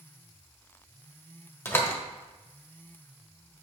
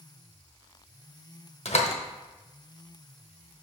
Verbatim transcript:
(no speech)